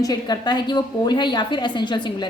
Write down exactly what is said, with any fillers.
differentiate करता है कि वो पोल है या फिर एसेंशियल सिंगुलर